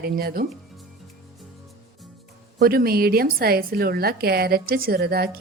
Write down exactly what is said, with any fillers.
അരിഞ്ഞതും ഒരു മീഡിയം സൈസിലുള്ള ക്യാരറ്റ് ചെറുതാക്കി